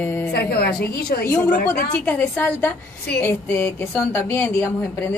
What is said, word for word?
Sergio Galleguillo dice y un grupo de chicas de Salta, sí. este, que son también, digamos, emprendedoras.